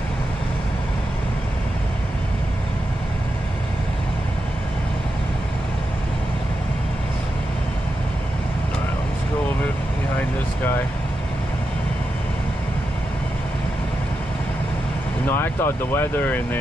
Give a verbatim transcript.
This guy. You know, I thought the weather in